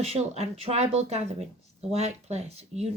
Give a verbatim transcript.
social and tribal gatherings, the workplace, you